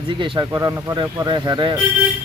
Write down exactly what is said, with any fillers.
জিজ্ঞাসা করানোর পরে পরে হেরে